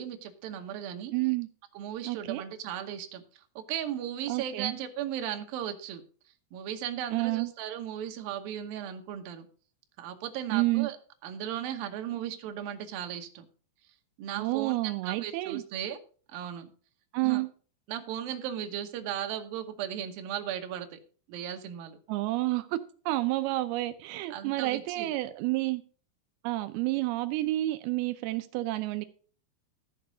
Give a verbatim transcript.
మీరు చెప్తే నమ్మరు గానీ, హ్మ్. నాకు మూవీస్ ఓకే. చూడడం అంటే చాలా ఇష్టం. ఓకే. మూవీసేగా ఓకే. అని చెప్పి మీరనుకోవచ్చు. మూవీస్ అంటే అందరూ ఆ! చూస్తారు. మూవీస్ హాబీ ఉంది అని అనుకుంటారు. కాపోతే నాకు హ్మ్. అందులోనే హర్రర్ మూవీస్ చూడడం అంటే చాలా ఇష్టం. నా ఫోను ఓహ్! గనుక మీరు అయితే చూస్తే అవును. ఆ! నా ఫోను గనుక మీరు చూస్తే దాదాపుగా ఒక పదిహేను సినిమాలు బయట పడతాయి. దెయ్యాల సినిమాలు. ఓహ్! అమ్మ బాబోయ్! అంత మరైతే పిచ్చి. మీ ఆ! మీ హాబీని మీ ఫ్రెండ్స్‌తో గానివ్వండి